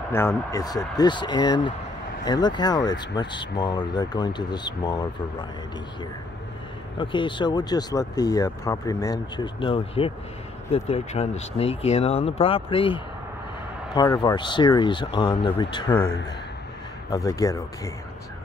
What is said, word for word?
Now it's at this end, and look how it's much smaller. They're going to the smaller variety here. Okay, so we'll just let the uh, property managers know here that they're trying to sneak in on the property. Part of our series on the return of the ghetto caves.